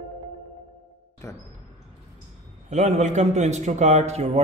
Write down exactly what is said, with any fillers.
Hello and welcome to InstruCart, your